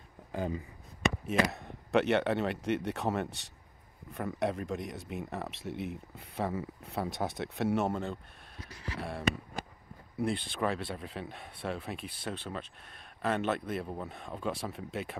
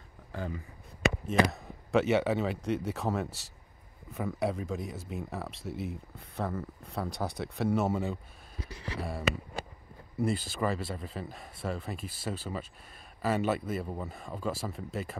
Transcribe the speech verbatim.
Um, yeah, but yeah, anyway, the, the comments from everybody has been absolutely fan, fantastic, phenomenal. Um, new subscribers, everything. So thank you so, so much. And like the other one, I've got something big coming.